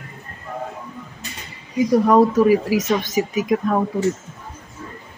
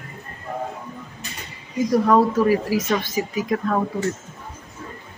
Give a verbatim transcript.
Itu how to read reserve seat ticket, how to read.